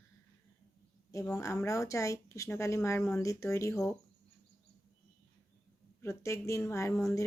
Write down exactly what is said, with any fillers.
এবং আমরাও চাই কৃষ্ণকালী মায়ের মন্দির তৈরি হোক। প্রত্যেক দিন মায়ের মন্দিরে